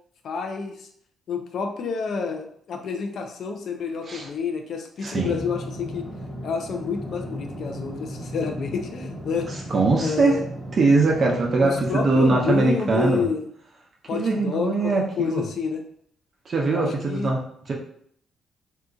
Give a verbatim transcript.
faz a própria apresentação ser melhor também, né? Que as pizzas do Brasil eu acho assim que elas são muito mais bonitas que as outras, sinceramente. Né? Com certeza, cara. Você vai pegar a pizza do norte-americano. Hot dog, é coisa assim, né? Já viu a pizza do norte?